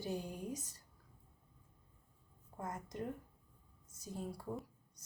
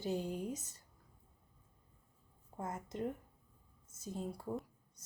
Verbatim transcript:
três, quatro, cinco,